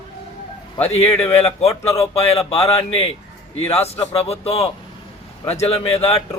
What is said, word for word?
పదిహేడు వేల కోట్ల రూపాయల భారాన్ని ఈ రాష్ట్ర ప్రభుత్వం ప్రజల మీద